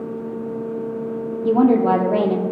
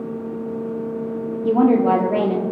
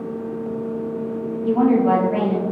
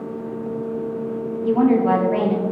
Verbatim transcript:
He wondered why the rain had